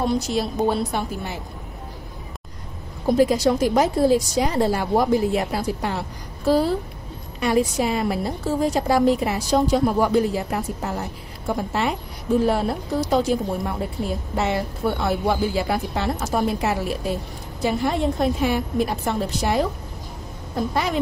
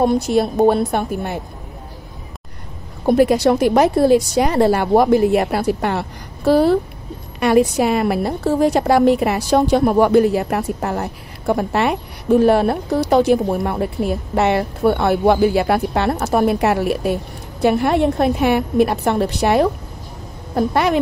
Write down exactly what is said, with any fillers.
Không chiêng bốn xăng-ti-mét. Complication thứ bảy cứ Lisha de la voie biliaire principale. Cứ Alicia mình nó cứ với chập đam migration cho mà voie biliaire principale lại. Còn bản tái Buller nó cứ tô chiên của mũi mỏng được kia. Đài vừa ỏi voie biliaire principale nó ở toàn miền Cà liệt đề. Chẳng há dân khơi tha miền áp song được xéo. Bản tái